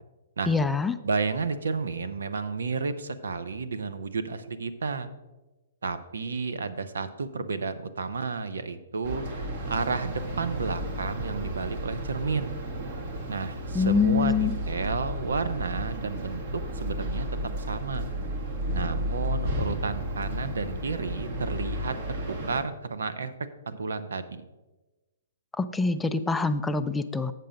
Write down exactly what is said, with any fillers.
Nah, Iya, bayangan di cermin memang mirip sekali dengan wujud asli kita. Tapi ada satu perbedaan utama, yaitu arah depan belakang yang dibalik oleh cermin. Nah, semua hmm, detail, warna, dan bentuk sebenarnya tetap sama. Namun, urutan kanan dan kiri terlihat tertukar karena efek pantulan tadi. oke, jadi paham kalau begitu.